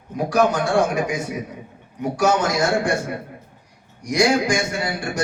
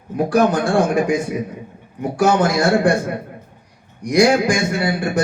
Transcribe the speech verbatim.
முக்கால் மணி நேரம் அவங்ககிட்ட பேசுவேன், முக்கால் மணி நேரம் பேசுறேன். ஏன் பேசுறேன் என்று